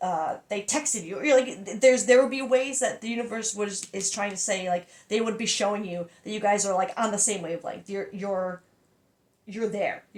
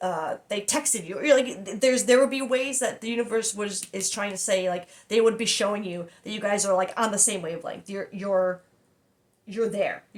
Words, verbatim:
uh, they texted you. You're like, there's there would be ways that the universe was is trying to say, like, they would be showing you that you guys are like on the same wavelength. You're you're you're there.